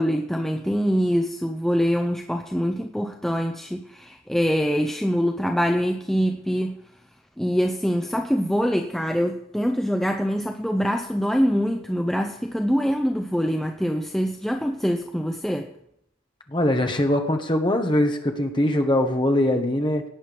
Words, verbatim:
vôlei também tem isso. O vôlei é um esporte muito importante, é, estimula o trabalho em equipe. E assim, só que vôlei, cara, eu tento jogar também, só que meu braço dói muito, meu braço fica doendo do vôlei, Matheus. Você- Já aconteceu isso com você? Olha, já chegou a acontecer algumas vezes que eu tentei jogar o vôlei ali, né?